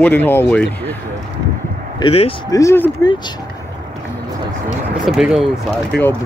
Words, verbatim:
Wooden hallway. It is? This is the bridge? It's a big old, big old